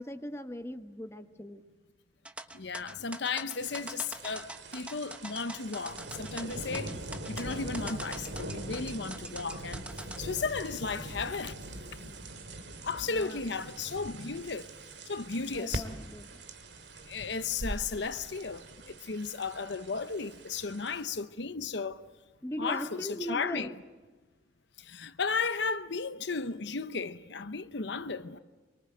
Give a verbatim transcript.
Cycles are very good actually. Yeah, sometimes they say just uh, people want to walk. Sometimes they say you do not even want bicycle. You really want to walk. And Switzerland is like heaven. Absolutely Yeah. heaven. So beautiful, so Oh beauteous. God, yes. It's uh, celestial. It feels o- otherworldly. It's so nice, so clean, so Did you artful, so actually visit there? charming. But I have been to U K. I've been to London.